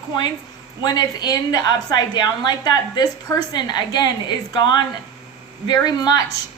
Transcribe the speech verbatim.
coins, when it's in the upside down like that, this person again is gone very much